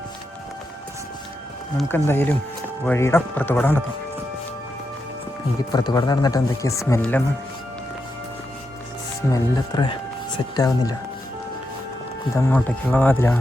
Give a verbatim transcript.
നമുക്കെന്തായാലും വഴിയുടെ അപ്പുറത്ത് കൂടെ നടക്കാം. എനിക്ക് ഇപ്പുറത്ത് കൂടെ നടന്നിട്ട് എന്തൊക്കെയാണ് സ്മെല്ലൊന്നും സ്മെല്ലത്ര സെറ്റാവുന്നില്ല. ഇതങ്ങോട്ടേക്കുള്ള വാതിലാണ്.